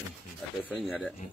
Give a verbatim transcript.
atefanya de